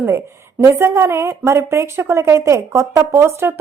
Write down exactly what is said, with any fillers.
నిజంగానే మరి ప్రేక్షకులకైతే కొత్త పోస్టర్